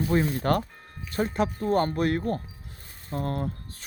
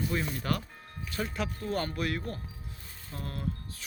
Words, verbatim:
안 보입니다. 철탑도 안 보이고 어,